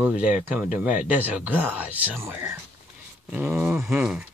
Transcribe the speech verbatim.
over there coming to America. There's a God somewhere. Mm-hmm.